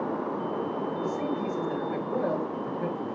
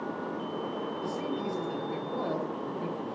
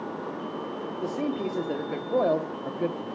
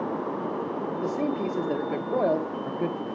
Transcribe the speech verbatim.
The seam pieces that have been coiled are good for